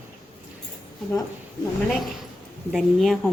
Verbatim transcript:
അപ്പോൾ നമ്മളെ ധന്യ